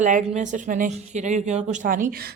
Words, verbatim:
light में सिर्फ मैंने खीरा क्योंकि और कुछ था नहीं